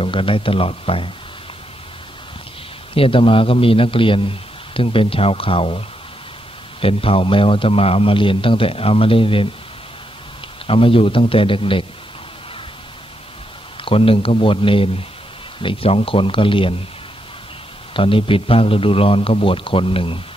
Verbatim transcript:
กันได้ตลอดไปที่อาตมาก็มีนักเรียนซึ่งเป็นชาวเขาเป็นเผ่าแมวอาตมาเอามาเรียนตั้งแต่เอามาได้เรียนเอามาอยู่ตั้งแต่เด็กๆคนหนึ่งก็บวชเนรอีกสองคนก็เรียนตอนนี้ปิดภาคฤดูร้อนก็บวชคนหนึ่ง